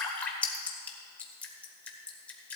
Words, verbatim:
(no speech)